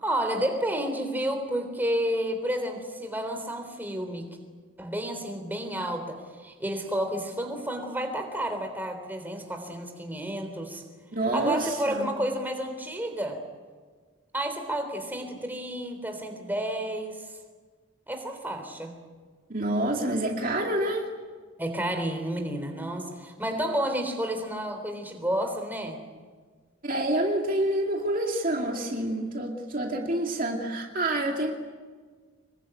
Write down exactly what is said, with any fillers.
Olha, depende, viu? Porque, por exemplo, se vai lançar um filme que é bem assim, bem alta, eles colocam esse funko, o funko vai estar caro, vai estar trezentos, quatrocentos, quinhentos. Agora, se for Nossa, alguma coisa mais antiga, aí você paga o quê? cento e trinta, cento e dez, essa faixa. nossa, mas é caro, né? É carinho, menina, nossa. Mas tão bom a gente colecionar uma coisa que a gente gosta, né? É, eu não tenho nenhuma coleção, assim, tô, tô até pensando. Ah, eu tenho.